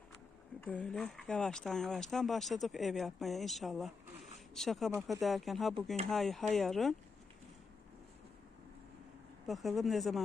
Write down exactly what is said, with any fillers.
Böyle yavaştan yavaştan başladık ev yapmaya inşallah. Şaka maka derken ha bugün ha, ha yarın. Bakalım ne zaman